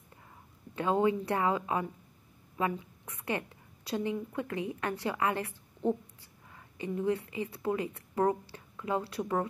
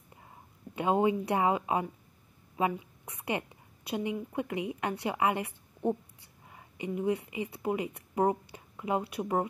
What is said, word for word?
throwing down on one skate, turning quickly until Alex whooped in with his bullet proof close to Bruce.